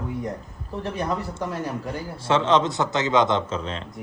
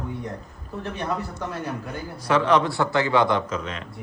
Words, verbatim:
हुई है, तो जब यहाँ भी सत्ता में हम करेंगे सर। अब सत्ता की बात आप कर रहे हैं।